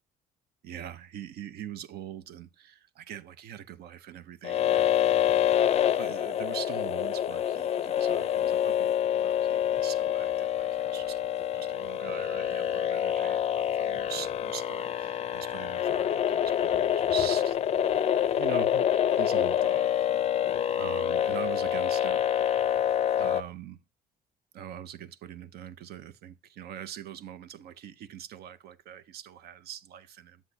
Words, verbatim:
Yeah, he he he was old, and I get, like, he had a good life and everything, but there were still moments where he he was a he was a puppy, but he he still acted like he was just a just a young guy, right? He had a lot of energy, uh, for the most most of the time. He was putting in effort, like, he was very just you know, he he's an old dog, um, and I was against it. Um, I I was against putting him down 'cause I I think, you know, I see those moments, I'm like, "He he can still act like that, he still has life in him."